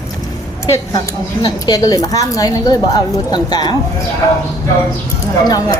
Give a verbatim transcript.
เผ็ดค่ะแกก็เลยมาห้ามน้อยนั่นก็เลยบอกเอารสต่างๆพี่น้องแบบ